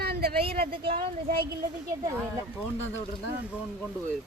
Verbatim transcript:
அந்த வைரத்துக்குலாம் அந்த சைக்கிள்ல தூக்கிட்டது இல்ல போன் தான் விட்டுறேன் போன் கொண்டு போய்